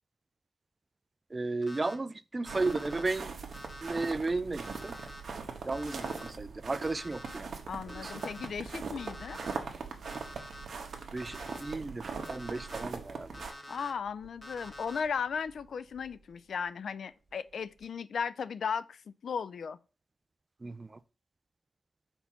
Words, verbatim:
Eee, yalnız gittim sayılır. Ebeveynle ebeveynimle gittim. Yalnız gittim sayılır. Arkadaşım yoktu yani. Anladım. Peki reşit miydi? Reşit değildim. on beş falandım herhâlde. A, anladım. Ona rağmen çok hoşuna gitmiş yani. Hani, e etkinlikler tabii daha kısıtlı oluyor. Hı hı.